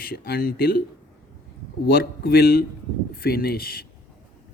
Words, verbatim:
until work will finish.